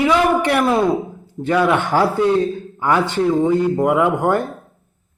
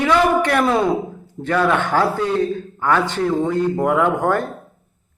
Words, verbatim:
নীরব কেন, যার হাতে আছে ওই বরা ভয়?